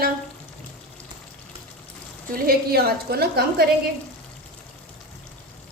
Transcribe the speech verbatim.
चूल्हे की आंच को ना कम करेंगे।